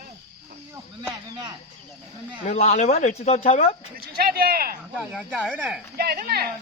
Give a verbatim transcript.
没拉了吗？你知道拆吗？拆的。家养家有呢。家有呢。